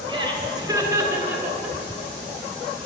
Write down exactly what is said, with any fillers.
Yes.